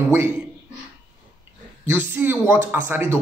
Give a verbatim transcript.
way. You see what Asari